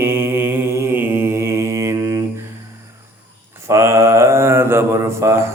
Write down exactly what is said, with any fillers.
ফা জবর ফা